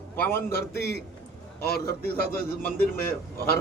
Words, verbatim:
पावन धरती और धरती साथ मंदिर में हर